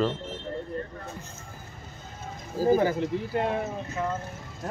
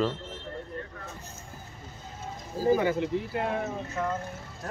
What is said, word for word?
అసలు బీచ్